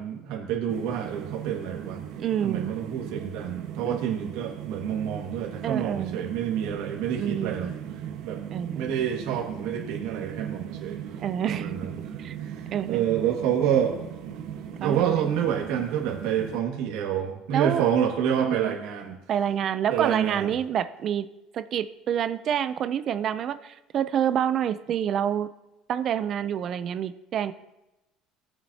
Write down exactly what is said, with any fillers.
หันไปดูว่าเออเขาเป็นอะไรวะทำไมเขาต้องพูดเสียงดังเพราะว่าทีมอื่นก็เหมือนมองๆด้วยแต่เขามองเฉยไม่ได้มีอะไรไม่ได้คิดอะไรหรอกแบบไม่ได้ชอบไม่ได้ปิ๊งอะไรแค่มองเฉยเออแล้วเขาก็เขาก็ทนไม่ไหวกันก็แบบไปฟ้อง ที แอล ไม่ไปฟ้องหรอกเขาเรียกว่าไปรายงานไปรายงานแล้วก่อนรายงานนี่แบบมีสะกิดเตือนแจ้งคนที่เสียงดังไหมว่าเธอเธอเบาหน่อยสิเราตั้งใจทำงานอยู่อะไรเงี้ยมีแจ้ง